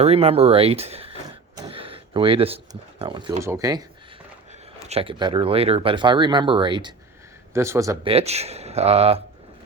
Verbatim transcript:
I remember right, the way this, that one feels okay. Check it better later. But if I remember right, this was a bitch. Uh,